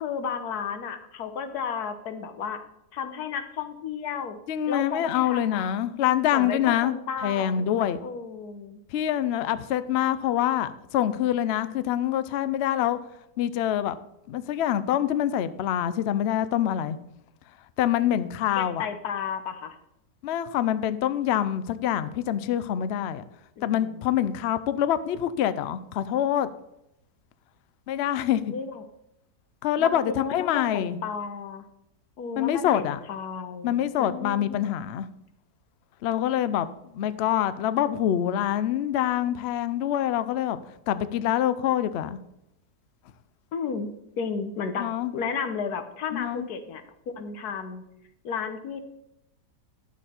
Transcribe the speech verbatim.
คือบางร้านอ่ะเขาก็จะเป็นแบบว่าทำให้นักท่องเที่ยวจริงไหมไม่แล้วคนที่เอาเลยนะทำอ่ะร้านดัเหมือนไม่งด้วยนะใช่คนใต้แพงด้วยโอ้พี่อัพเซตมากเพราะว่าส่งคืนเลยนะคือทั้งรสชาติไม่ได้แล้วมีเจอแบบมันสักอย่างต้มที่มันใส่ปลาที่จำไม่ได้ว่าต้มอะไรแต่มันเหม็นคาแกงไตวอ่ะปลาปะคะไม่ค่ะมันเป็นต้มยำสักอย่างพี่จำชื่อเขาไม่ได้อ่ะอืแต่มันพอเหม็นคาวปุ๊บแล้วแบบนี่ภูเก็ตเหรอขอโทษไม่ได้ นี่แหละ เขาแล้วบอกจะบางทีมันทำให้ใหม่ไม่ใช่แค่ไข่ปลาโอ้มันไม่แล้วมันเหม็นสดอ่ะคาวมันไม่สอืดมามมีปัญหาเราก็เลยแบบไม่กอดแล้วแบบหูร้านดังแพงด้วยเราก็เลยแบบกลับไปกินร้านโลคอลดีกว่าอืมจริงเหมือนกับเนาะแนะนำเลยแบบถ้ามาเนาะภูเก็ตเนี่ยควรทานร้านที่